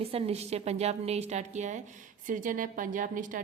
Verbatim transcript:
mission निश्चय पंजाब ने start किया है, सृजन ऐप पंजाब ने स्टार्ट